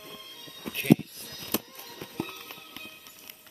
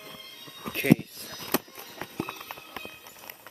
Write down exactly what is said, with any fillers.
case.